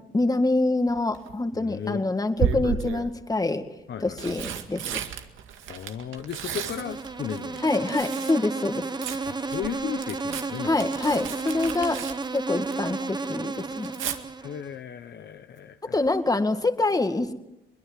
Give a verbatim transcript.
南の本当にあの南極に一番近い都市です。ああ、でそこから船で。はいはい、そうですそうです。そういう風にしていくんですね。はいはい、それが結構一般的ですね。へえ。あとなんかあの世界